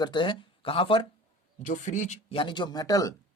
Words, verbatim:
करते हैं कहाँ पर, जो फ्रीज यानी जो मेटल